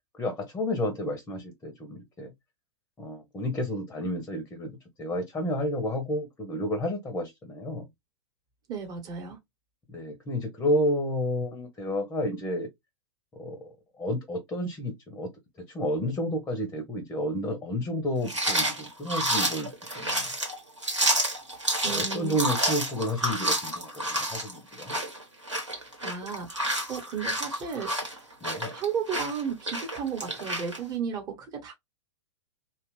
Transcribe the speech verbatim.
그리고 아까 처음에 저한테 말씀하실 때 좀 이렇게 어 본인께서도 다니면서 이렇게 그래도 좀 대화에 참여하려고 하고 그런 노력을 하셨다고 하시잖아요. 네, 맞아요. 네. 근데 이제 그런 대화가 인제 어 어 어떤 시기쯤 어 대충 어느 정도까지 되고 이제 어느 어느 정도부터 이제 좀 끊어지는 걸 느끼세요? 어 어떤 음. 종류의 스몰 톡을 하시는지가 궁금하거든요, 하시는지가. 아. 어 근데 사실 네. 한국이랑 비슷한 것 같아요. 외국인이라고 크게 다